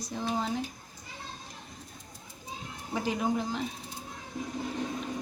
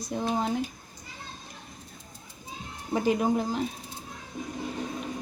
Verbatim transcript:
sewa mana? Berarti dong mah.